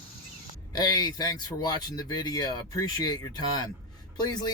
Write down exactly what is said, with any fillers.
Hey, thanks for watching the video. Appreciate your time. Please leave